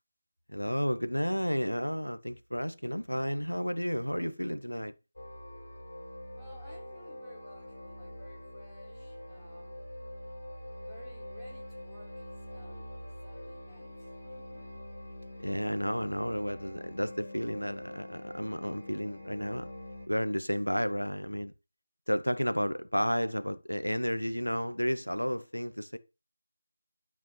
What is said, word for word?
Hello, good night. Uh, thank you for asking. I'm fine. How about you? How are you feeling tonight? Well, I'm feeling very well actually, like very fresh, um, very ready to work um, this Saturday night. Yeah, no, no, well, that's the feeling that uh, I'm, I'm feeling right now. We are in the same vibe, right? I mean, so talking about vibes, about uh, energy, you know, there is a lot of things to say.